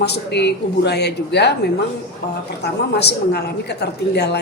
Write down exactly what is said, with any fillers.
Masuk di Kuburaya juga memang uh, pertama masih mengalami ketertinggalan.